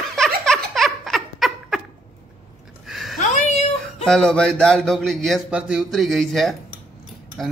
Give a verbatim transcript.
હાલો ભાઈ, દાળ ઢોકળી ગેસ પરથી ઉતરી ગઈ છે.